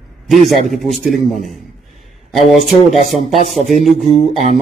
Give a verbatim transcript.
These are the people stealing money. I was told that some parts of Enugu are not